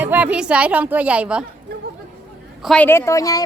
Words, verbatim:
ว่าพี่สายทองตัวใหญ่บ่ค่อยได้ตัวใหญ่